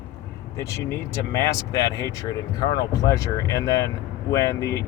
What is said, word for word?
that you need to mask that hatred in carnal pleasure, and then when the